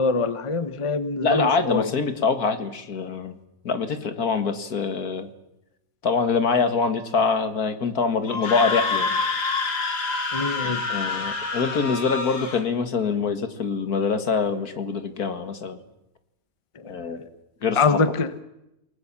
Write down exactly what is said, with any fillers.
دولار ولا حاجه، مش هي لا بالنسبه لا، لهم عادي، ده شويه. المصريين بيدفعوها عادي، مش لا بتفرق طبعا، بس آه، طبعا اللي معايا طبعا يدفع، ده هيكون طبعا موضوع موضوع اريح لي يعني. امم آه، وانت بالنسبه لك برضو كان ايه مثلا المميزات في المدرسه مش موجوده في الجامعه مثلا، آه، غير الصحاب برضو؟ قصدك